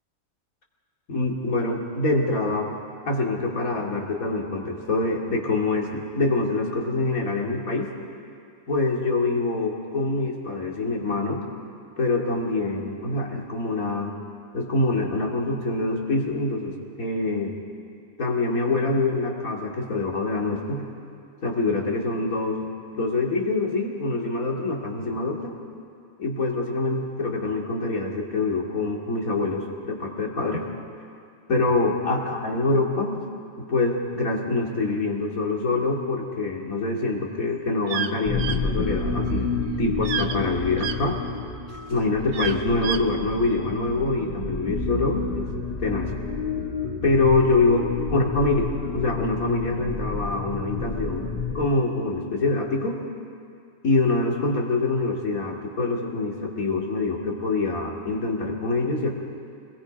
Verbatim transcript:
Mm, Bueno, de entrada, así como que para darte también contexto de, de cómo es, de cómo son las cosas en general en mi país, pues yo vivo con mis padres y mi hermano, pero también, o sea, es como una, es como una, una construcción de dos pisos, entonces, eh, también mi abuela vive en la casa que está debajo de la nuestra. O sea, figúrate que son dos, dos edificios así, uno encima de otro, una casa encima de otra. Y pues básicamente creo que también contaría decir que vivo con, con mis abuelos de parte de padre. Pero acá en Europa, pues gracias, no estoy viviendo solo, solo, porque no sé, siento que, que no aguantaría tanta soledad así, tipo hasta para vivir acá. Imagínate, país nuevo, lugar nuevo, idioma nuevo y también vivir solo es tenaz. Pero yo vivo con una familia, o sea, una familia rentaba una habitación como, como una especie de ático y uno de los contactos de la universidad, tipo de los administrativos, me dijo que podía intentar con ellos y